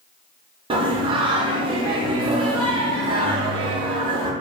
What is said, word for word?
(no speech)